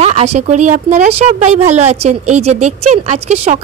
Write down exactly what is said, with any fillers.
আশা করি আপনারা সবাই ভালো আছেন। এই যে দেখছেন আজকে সকাল